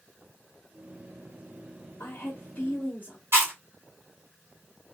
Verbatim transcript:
I had feelings of